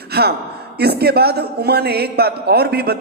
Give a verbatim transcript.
हाँ, इसके बाद उमा ने एक बात और भी बताई।